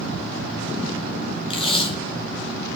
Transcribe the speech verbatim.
(no speech)